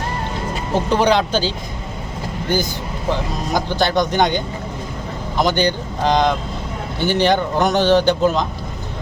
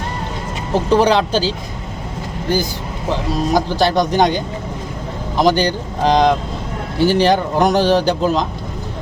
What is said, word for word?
অক্টোবরের আট তারিখ বেশ মাত্র চার পাঁচ দিন আগে আমাদের ইঞ্জিনিয়ার অরণ্য দেববর্মা